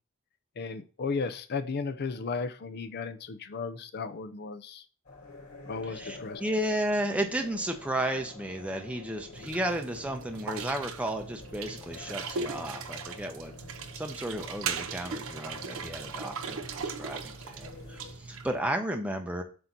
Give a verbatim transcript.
And oh yes, at the end of his life when he got into drugs, that one was uh, was depressing. Yeah, it didn't surprise me that he just he got into something where, as I recall, it just basically shuts you off. I forget what, some sort of over-the-counter drug that he had a doctor prescribing to him. But I remember